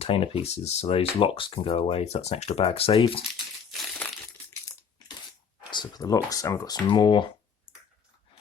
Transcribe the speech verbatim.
container pieces, so those locks can go away, so that's an extra bag saved. So for the locks, and we've got some more